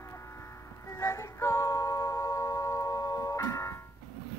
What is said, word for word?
Let it go.